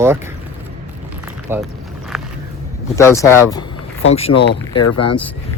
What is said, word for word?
look, but it does have functional air vents.